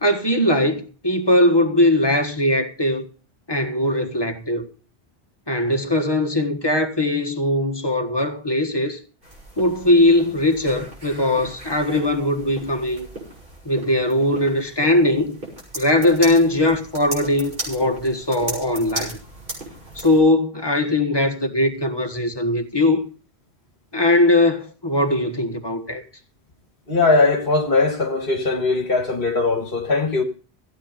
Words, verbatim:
I feel like people would be less reactive and more reflective, and discussions in cafes, homes, or workplaces would feel richer because everyone would be coming with their own understanding rather than just forwarding what they saw online. So I think that's the great conversation with you. And uh, what do you think about that? Yeah, yeah, it was nice conversation. We'll catch up later also. Thank you.